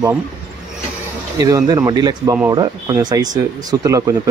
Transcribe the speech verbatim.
Bomb. இது வந்து நம்ம டீலக்ஸ் பாமோட கொஞ்சம் சைஸு சுற்றுலா கொஞ்சம்